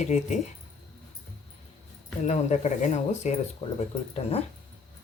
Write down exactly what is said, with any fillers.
ಈ ರೀತಿ ಎಲ್ಲ ಒಂದೇ ಕಡೆಗೆ ನಾವು ಸೇರಿಸ್ಕೊಳ್ಬೇಕು ಹಿಟ್ಟನ್ನು.